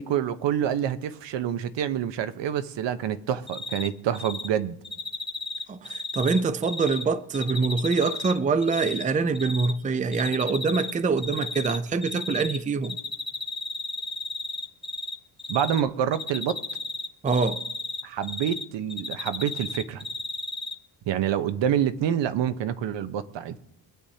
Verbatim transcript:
كله كله قال لي هتفشل ومش هتعمل ومش عارف ايه، بس لا كانت تحفة، كانت تحفة بجد. آه. طب انت تفضل البط بالملوخية اكتر ولا الارانب بالملوخية؟ يعني لو قدامك كده وقدامك كده هتحب تاكل انهي فيهم؟ بعد ما جربت البط اه. حبيت ال... حبيت الفكرة. يعني لو قدامي الاتنين لا، ممكن اكل البط عادي.